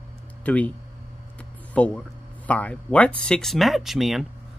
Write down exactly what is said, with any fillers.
three, four, five. We're at six match, man.